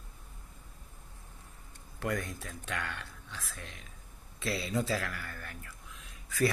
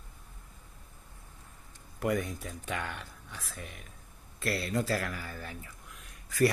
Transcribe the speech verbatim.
puedes intentar hacer que no te haga nada de daño.